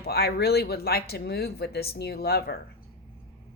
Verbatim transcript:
I really would like to move with this new lover.